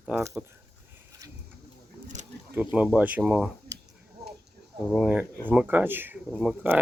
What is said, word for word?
Так от. Тут ми бачимо вмикач, вмикаємо.